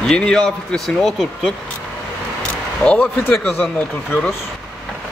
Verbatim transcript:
Yeni yağ filtresini oturttuk. Hava filtre kazanını oturtuyoruz.